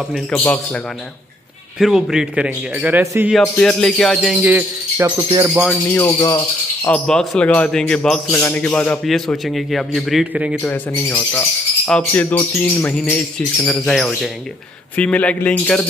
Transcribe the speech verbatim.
आपने इनका बॉक्स लगाना है, फिर वो ब्रीड करेंगे। अगर ऐसे ही आप पेयर लेके आ जाएंगे कि आपको पेयर बॉन्ड नहीं होगा, आप बॉक्स लगा देंगे, बॉक्स लगाने के बाद आप ये सोचेंगे कि आप ये ब्रीड करेंगे, तो ऐसा नहीं होता। आपके दो तीन महीने इस चीज़ के अंदर ज़ाया हो जाएंगे। फीमेल एग लेइंग कर